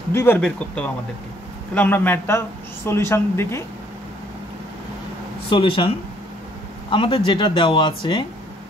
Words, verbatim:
দুইবার বের করতে হবে আমাদেরকে। তাহলে আমরা ম্যাথটা সলিউশন দেখি। সলিউশন আমাদের যেটা দেওয়া আছে